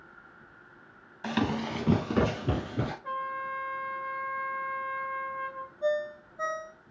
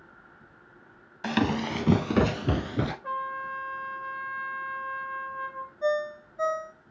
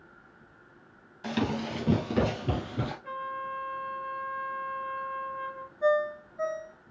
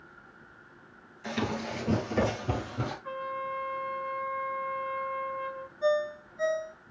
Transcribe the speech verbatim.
(no speech)